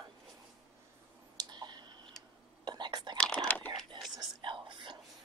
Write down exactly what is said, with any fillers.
The next thing I have here is this e l f